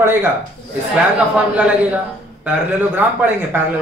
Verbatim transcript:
पड़ेगा, स्क्वायर का फॉर्मूला लगेगा, पैरेललोग्राम पढ़ेंगे, पैरेलल